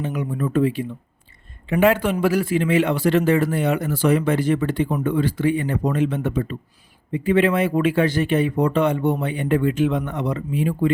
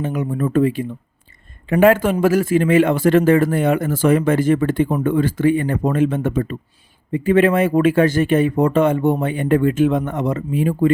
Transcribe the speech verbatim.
ഞങ്ങൾ മുന്നോട്ട് വയ്ക്കുന്നു. രണ്ടായിരത്തി ഒൻപതിൽ സിനിമയിൽ അവസരം തേടുന്നയാൾ എന്ന് സ്വയം പരിചയപ്പെടുത്തിക്കൊണ്ട് ഒരു സ്ത്രീ എന്നെ ഫോണിൽ ബന്ധപ്പെട്ടു. വ്യക്തിപരമായ കൂടിക്കാഴ്ചയ്ക്കായി ഫോട്ടോ ആൽബവുമായി എൻ്റെ വീട്ടിൽ വന്ന അവർ മീനു കുര്യൻ